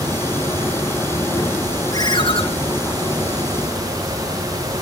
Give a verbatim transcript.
(no speech)